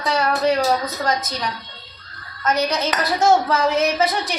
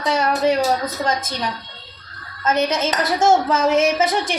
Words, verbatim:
হবে বুঝতে পারছি না। আর এটা এই পাশে তো এই পাশেও